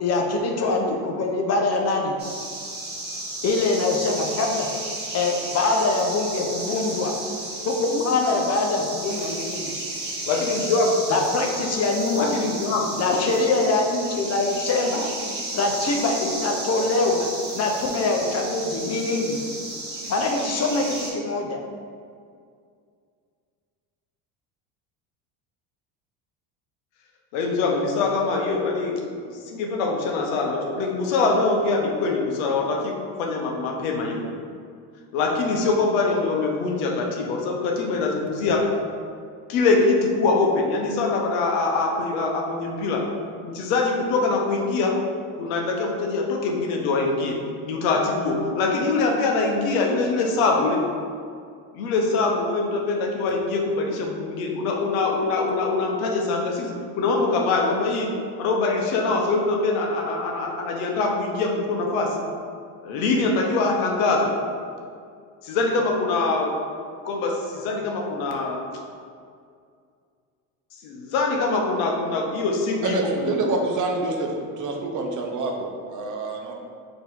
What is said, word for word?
ya kidito andiko kwenye ibara ya nane ile inayosema kabla eh, baada ya bunge kuvunjwa, huko maana ya baada ya kuvunjwa lakini ndio la practice ya nyuma na sheria ya nchi inayosema ratiba itatolewa na tume ya uchaguzi ni nini? Maana tusome kitu kimoja. Lakini mzee ni sawa kama hiyo, kwani singependa kushana sana hicho. Ni busara unaongea, ni kweli busara, wataki kufanya mapema hivyo. Lakini sio kwamba ni wamevunja katiba, kwa sababu katiba inazungumzia kile kitu kuwa open. Yaani sana kwenye mpira, mchezaji kutoka na kuingia, unatakiwa mchezaji atoke mwingine ndio aingie. Ni utaratibu huo. Lakini yule ambaye anaingia, yule yule sabu yule yule sabu yule mtu apenda kiwa aingie kubadilisha mtu mwingine, una una una unamtaja una sana. Sisi kuna mambo kama hayo, kama hii wanaobadilisha nao sio mtu ambaye anajiandaa kuingia kuchukua nafasi, lini anatakiwa atangazwe. Sidhani kama kuna kwamba sidhani kama kuna sidhani kama kuna kuna hiyo siku. Ndio kwa kuzani Joseph, tunashukuru kwa mchango wako. Uh, no.